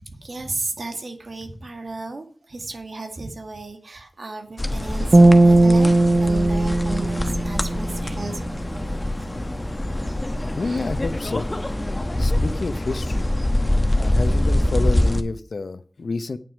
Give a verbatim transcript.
Yes, that's a great parallel. History has its way of repeating itself, doesn't it? Remember Homer's past transitions. Yeah, I hope so. Speaking of history, uh, have you been following any of the recent